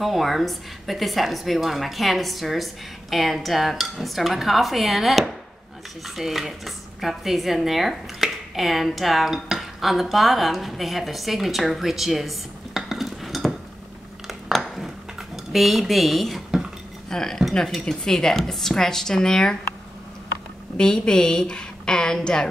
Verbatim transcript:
forms, but this happens to be one of my canisters, and uh, I'll stir my coffee in it. Let's just see, just drop these in there. And um, on the bottom, they have their signature, which is B B. I don't know if you can see that. It's scratched in there. B B. And uh,